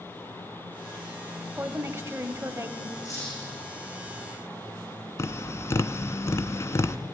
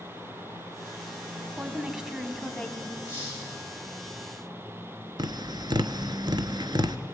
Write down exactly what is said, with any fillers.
For the next ring for baby.